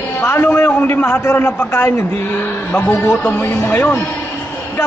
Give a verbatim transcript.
Paano ngayon kung di mahatiran ng pagkain, hindi magugutom mo yung mga yun?